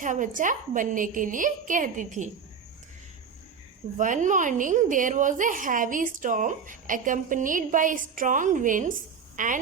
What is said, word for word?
अच्छा बच्चा बनने के लिए कहती थी। One morning there was a heavy storm accompanied by strong winds and